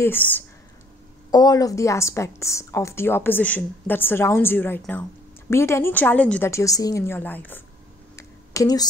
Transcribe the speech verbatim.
face all of the aspects of the opposition that surrounds you right now. Be it any challenge that you're seeing in your life. Can you